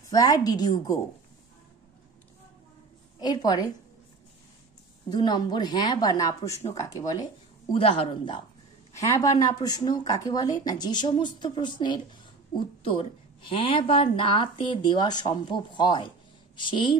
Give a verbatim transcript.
Where did you go? এরপরে দু নম্বর হ্যাঁ বা না প্রশ্ন কাকে বলে উদাহরণ দাও। হ্যাঁ বা না প্রশ্ন কাকে বলে না যে সমস্ত প্রশ্নের উত্তর হ্যাঁ বা নাতে দেওয়া সম্ভব হয় সেই